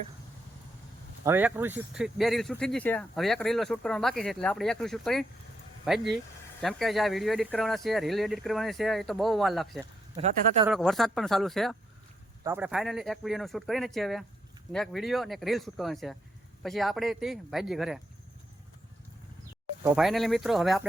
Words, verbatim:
હવે એક reel shoot બે રીલ શૂટ થઈ ગઈ છે, હવે એક રીલો શૂટ કરવાનું બાકી છે, એટલે આપણે એક રીલ શૂટ કરી ભાઈજી, કેમ કે જ્યાં વિડીયો એડિટ કરવાના છે, રીલ એડિટ કરવાની છે, એ તો બહુ વાર લાગશે. સાથે સાથે થોડોક વરસાદ પણ ચાલુ છે, તો આપણે ફાઇનલી એક વિડીયોનું શૂટ કરીને જ છે હવે, ને એક વિડીયો ને એક રીલ શૂટ કરવાની છે, પછી આપણે તે ભાઈજી ઘરે. તો ફાઇનલી મિત્રો હવે આપણે